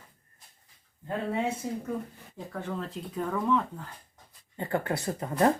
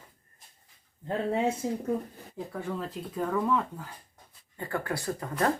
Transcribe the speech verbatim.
Гарнесеньку. Я кажу, вона тільки ароматна. Яка красота, да?